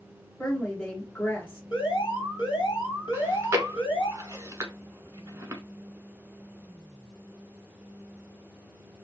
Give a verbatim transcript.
Firmly they grasp.